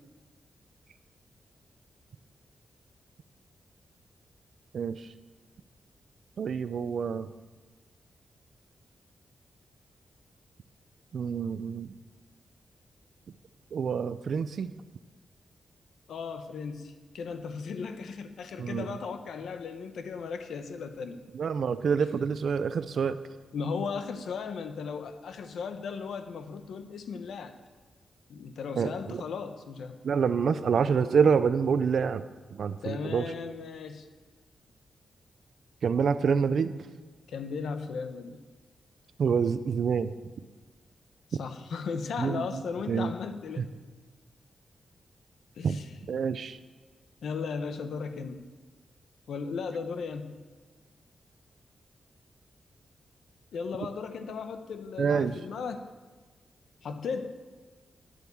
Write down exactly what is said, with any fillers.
ماشي. طيب هو مم، هو فرنسي؟ اه فرنسي كده. انت فاضل لك اخر اخر كده بقى، مم. توقع اللاعب لان انت كده مالكش اسئله تانية. لا، ما هو كده ليه فاضل لي سؤال، آخر سؤال. ما هو اخر سؤال، ما انت لو اخر سؤال ده اللي هو المفروض تقول اسم اللاعب. انت لو سالت خلاص مش عارف. لا، لما أسأل عشر أسئلة وبعدين بقول اللاعب بعد في الحداشر. تمام ماشي. كان بيلعب في ريال مدريد؟ كان بيلعب في ريال مدريد. هو ز- زيدان. صح. سهل اصلا وانت ماشي. عمال تلف. ماشي. يلا يا باشا دورك انت. ولا لا، ده دوري انا. يلا بقى دورك انت بقى، حط اللاعب في ماشي. دماغك. حطيت.